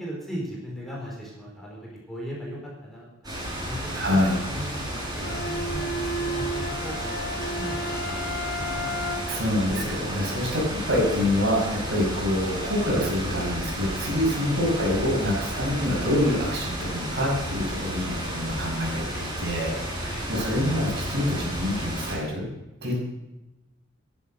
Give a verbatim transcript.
けど、つい自分で我慢してしまうと、あの時こう言えばよかったなとか、あの時こうはい。言えばよかったなっていうのが、後悔しちゃうんですよね。そうなんですよ。これ、そうした後悔っていうのは、やっぱりこう、後悔をするからなんですけど、次にその後悔をなくすためにはどういうアクションを取るのかっていうところに考えられていて、でそれもきちんと自分に伝えるっていう